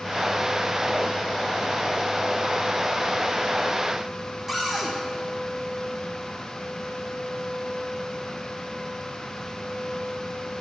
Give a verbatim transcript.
(no speech)